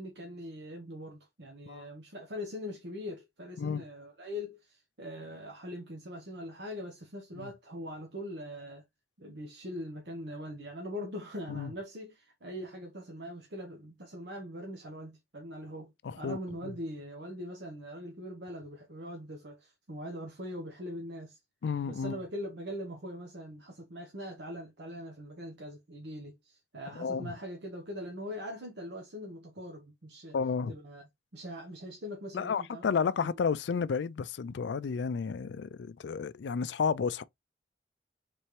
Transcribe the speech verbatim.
كأني ابنه برضه يعني، مش فرق سن مش كبير، فرق سن قليل حوالي يمكن سبع سنين ولا حاجة، بس في نفس الوقت هو على طول بيشيل مكان والدي. يعني انا برضه انا عن نفسي اي حاجه بتحصل معايا، مشكله بتحصل معايا ما برنش على والدي، برن عليه هو، رغم ان والدي والدي مثلا راجل كبير بلد وبيقعد في مواعيد عرفيه وبيحل بالناس، بس انا بكلم بكلم اخويا مثلا حصلت معايا خناقه، تعالى تعالى انا في المكان الكذا، يجي لي حصلت معايا حاجه كده وكده، لان هو عارف انت اللي هو السن المتقارب، مش تبقى مش مش هيشتمك مثلا. لا حتى العلاقه حتى لو السن بعيد، بس انتوا عادي يعني يعني اصحاب واصحاب